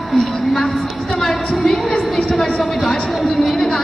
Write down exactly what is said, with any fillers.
Macht es nicht einmal, zumindest nicht einmal so wie Deutschland und in